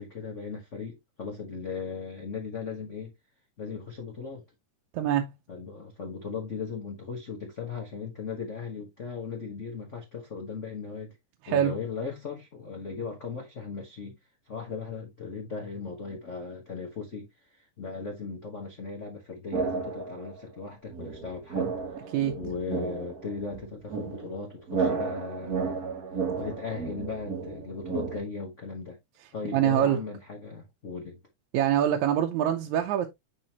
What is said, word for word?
كده بقينا في فريق خلاص، ال- النادي ده لازم ايه، لازم يخش بطولات. تمام. فالب- فالبطولات دي لازم تخش وتكسبها عشان انت النادي الاهلي وبتاع ونادي كبير، ما ينفعش تخسر قدام باقي النوادي. حلو. والجماهير اللي هيخسر ولا يجيب ارقام وحشه هنمشيه. فواحده واحده ابتديت بقى ايه الموضوع يبقى تنافسي. بقى لازم طبعا عشان هي لعبه فرديه لازم تضغط على نفسك لوحدك مالكش دعوه بحد. اكيد. وابتدي بقى تت- تاخد بطولات وتخش بقى وتتأهل بقى ت- لبطولات جاية والكلام ده. طيب يعني لو أنا هقول هعمل حاجة ولد. يعني هقول لك انا برضو اتمرنت سباحه، بس